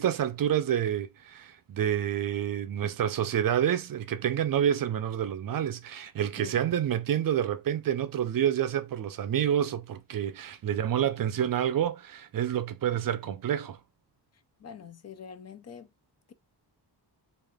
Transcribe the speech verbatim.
estas alturas de, de nuestras sociedades, el que tenga novia es el menor de los males. El que se anden metiendo de repente en otros líos, ya sea por los amigos o porque le llamó la atención algo, es lo que puede ser complejo. Bueno, si realmente